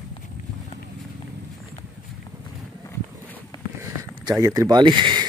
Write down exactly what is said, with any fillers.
चाहिए त्रिपाली।